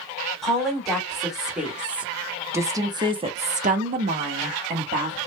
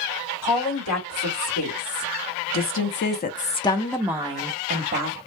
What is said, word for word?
Calling depths of space, distances that stun the mind and baffle